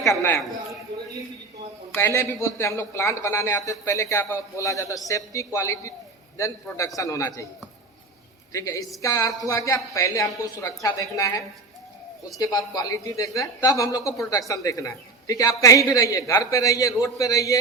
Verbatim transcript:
करना है हम पहले भी बोलते हैं हम लोग प्लांट बनाने आते तो पहले क्या बोला जाता है सेफ्टी क्वालिटी देन प्रोडक्शन होना चाहिए। ठीक है, इसका अर्थ हुआ क्या, पहले हमको सुरक्षा देखना है, उसके बाद क्वालिटी देखना है, तब हम लोग को प्रोडक्शन देखना है। ठीक है, आप कहीं भी रहिए, घर पे रहिए, रोड पे रहिए,